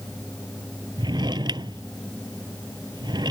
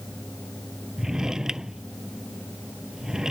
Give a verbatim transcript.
(no speech)